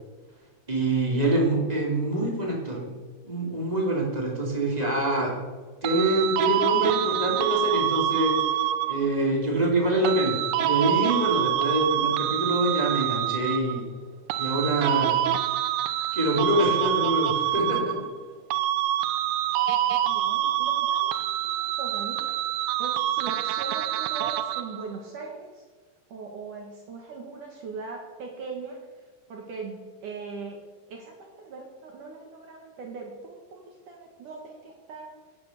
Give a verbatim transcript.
y él es mu es muy buen actor, un un muy buen actor. Entonces dije: "Ah, tiene tiene un nombre importante en la serie, entonces, eh, yo creo que vale la pena". Y ahí, bueno, después del primer capítulo ya me enganché y y ahora quiero puro verla de nuevo. Hola, ¿es solamente en Buenos Aires o, o es, o es alguna ciudad pequeña? Porque eh, esa parte, ¿verdad? No, no la he logrado entender. ¿Tú pudiste ver dónde es que está